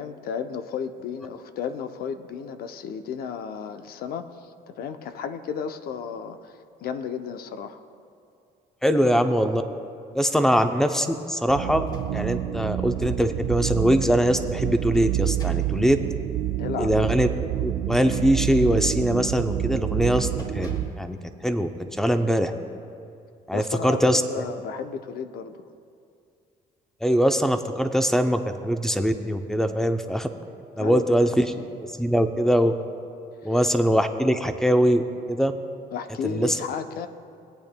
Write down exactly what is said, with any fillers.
فاهم؟ تعبنا وفايت بينا تعبنا وفايت بينا بس ايدينا للسما. انت فاهم؟ كانت حاجه كده يا اسطى جامده جدا الصراحه. حلو يا عم والله. يا اسطى انا عن نفسي الصراحه، يعني انت قلت ان انت بتحب مثلا ويجز، انا يا اسطى بحب توليت يا اسطى، يعني توليت العب. الاغاني. وهل في شيء وسينا مثلا وكده، الاغنيه يا اسطى كانت يعني كانت حلوه، كانت شغاله امبارح. يا يعني اسطى انا افتكرت يا اسطى. بحب بحب توليد برضو. ايوه يا اسطى انا افتكرت يا اسطى ايام ما كانت حبيبتي سابتني وكده، فاهم؟ ف انا قلت بقى ايوه في شيء وسينا وكده و... ومثلا واحكي لك حكاوي كده. كانت احكي لك اللسه. حاجه.